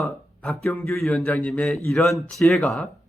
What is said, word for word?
박경규 위원장님의 이런 지혜가